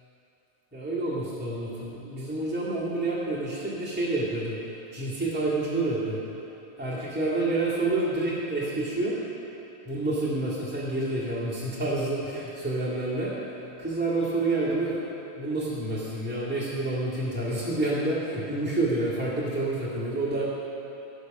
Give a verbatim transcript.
Ya öyle olması lazım zaten. Bizim hocam onu bile yapmıyordu işte. Bir de şey de yapıyordu. Cinsiyet ayrımcılığı yapıyor. Erkeklerde neler soruyor direkt es geçiyor. Bunu nasıl bilmezsin sen geri zekalısın tarzı söylemlerle. Kızlardan soru geldi mi bunu nasıl bilmezsin ya neyse bir anlatayım tarzı bir anda yumuşuyordu yani farklı bir tavır takılıyordu. O da